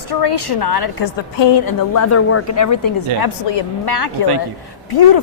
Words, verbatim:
restoration on it because the paint and the leather work and everything is yeah. absolutely immaculate. Well, thank you. Beautiful.